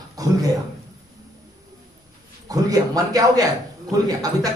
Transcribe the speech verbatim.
खुल गया खुल गया मन क्या हो गया है खुल गया। अभी तक